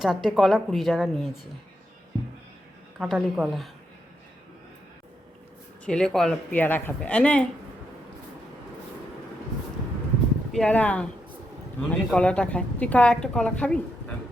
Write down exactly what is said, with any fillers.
চারটে কলা কুড়ি টাকা নিয়েছে, কাঁঠালি কলা। ছেলে কলা পেয়ারা খাবে, এনে পেয়ারা, আমি কলাটা খাই। তুই খা, একটা কলা খাবি?